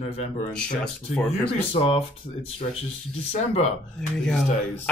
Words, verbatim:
November, and just before Ubisoft, Christmas. It stretches to December there you these go. days.